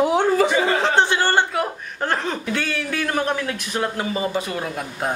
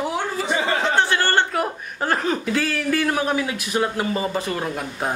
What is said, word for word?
Oo, ano ba? Ito sinulat ko. Alam mo, hindi, hindi naman kami nagsusulat ng mga basurang kanta.